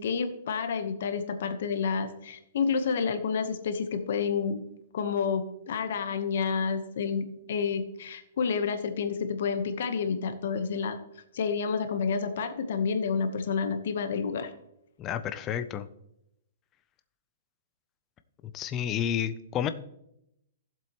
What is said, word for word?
que ir para evitar esta parte de las incluso de la algunas especies que pueden como arañas, el eh, culebras, serpientes que te pueden picar y evitar todo ese lado. O sea, iríamos acompañados aparte también de una persona nativa del lugar. Ah, perfecto. Sí, y come.